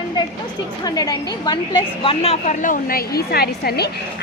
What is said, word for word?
Hundred to six hundred అండి, one plus one ఆఫర్లో ఉన్నాయి ఈ శారీస్ అన్ని.